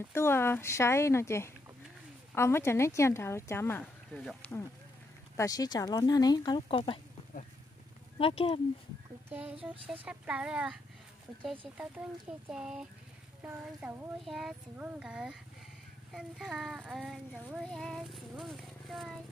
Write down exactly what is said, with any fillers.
tua sấy nó chị ông mới cho nên chiên thảo chả mà ta xí chảo lon ha nè có lúc cô vậy ngắt kia cụ chơi xuống xe sắp lại rồi à cụ chơi chỉ tao tuân chơi chơi non dấu he chỉ muốn gỡ anh thơ ơn dấu he chỉ muốn gỡ thôi